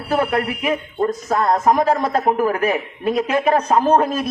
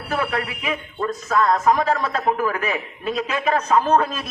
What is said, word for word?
மருத்துவ கல்விக்கு ஒரு சமதர்மத்தை கொண்டு வருது. நீங்க கேட்கிற சமூக நீதி